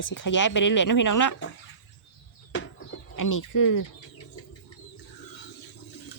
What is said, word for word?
สิขยายไปเรื่อยๆนะพี่น้องเนาะอันนี้คือ